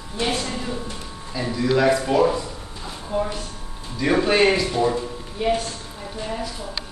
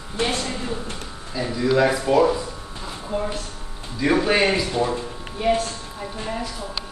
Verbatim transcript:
Yes, I do. And do you like sports? Of course. Do you play any sport? Yes, I play ice hockey.